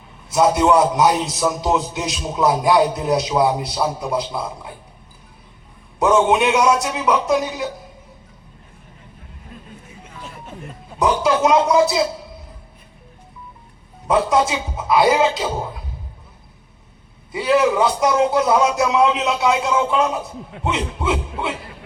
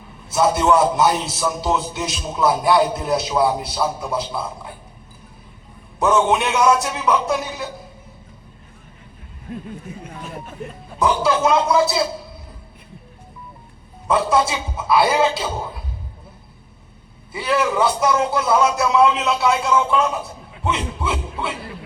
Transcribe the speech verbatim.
जातीवाद नाही, संतोष देशमुखला न्याय दिल्याशिवाय आम्ही शांत बसणार नाही. बरं, गुन्हेगाराचे बी भक्त निघले. भक्त कुणाकुणाचे? भक्ताची आहे व्याख्या बघा. ते रस्ता रोको झाला त्या माऊलीला काय करावं कळालं.